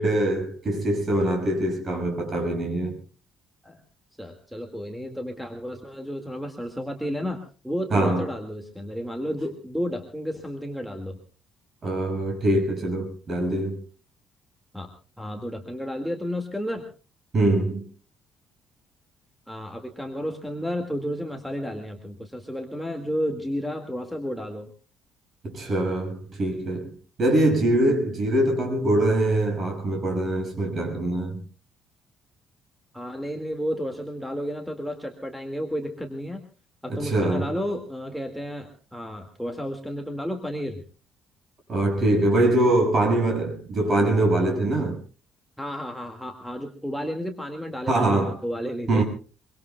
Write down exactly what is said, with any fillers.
अ, किस चीज़ से बनाते थे इसका हमें पता भी नहीं है। अच्छा चलो कोई नहीं, तो मैं काम करूँ, उसमें जो तुम्हारे पास सरसों का तेल है ना, वो थोड़ा सा हाँ। डाल दो इसके अंदर, ये मान लो दो, दो ढक्कन के समथिंग का डाल दो। अ, ठीक है चलो डाल दिए। हाँ हाँ, दो ढक्कन का डाल दिया तुमने उसके अंदर। हम्म। हाँ, अब एक काम करो, उसके अंदर थोड़े थोड़े से मसाले डालने हैं अब तुमको। सबसे पहले तुम्हें जो जीरा थोड़ा सा वो डालो। अच्छा ठीक है। यार ये जीरे जीरे तो काफी उड़ रहे हैं, आँख में पड़ रहे हैं, इसमें क्या करना है? हाँ नहीं नहीं, वो थोड़ा सा तुम डालोगे ना तो थोड़ा चटपटाएंगे, वो कोई दिक्कत नहीं है। अब तुम अच्छा। उसके अंदर डालो, अ, कहते हैं, हाँ थोड़ा सा उसके अंदर तुम डालो पनीर। और ठीक है, वही जो पानी में जो पानी में उबाले थे ना? हाँ हाँ हाँ हाँ हाँ, जो उबाले नहीं थे, पानी में डाले हाँ थे हाँ। तुमने, उबाले नहीं थे। हम्म।